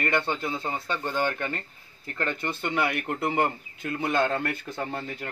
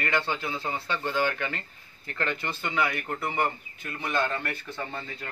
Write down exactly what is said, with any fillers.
నీడ స్వచ్ఛంద సంస్థ గోదావరి. కానీ ఇక్కడ చూస్తున్న ఈ కుటుంబం చిలుముల రమేష్ కు సంబంధించిన